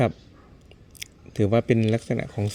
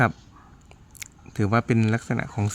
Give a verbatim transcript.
ครับถือว่าเป็นลักษณะของ